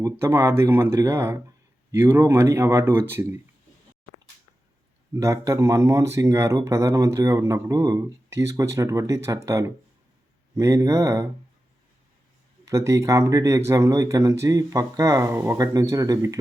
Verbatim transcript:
ఉత్తమ ఆర్థిక మంత్రిగా యూరో మనీ అవార్డు వచ్చింది. డాక్టర్ మన్మోహన్ సింగ్ గారు ప్రధానమంత్రిగా ఉన్నప్పుడు తీసుకొచ్చినటువంటి చట్టాలు మెయిన్గా ప్రతి కాంపిటేటివ్ ఎగ్జామ్లో ఇక్కడ నుంచి పక్కా ఒకటి నుంచి రెండు బిట్లు